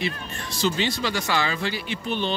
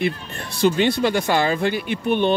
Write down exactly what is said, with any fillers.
e subiu em cima dessa árvore e pulou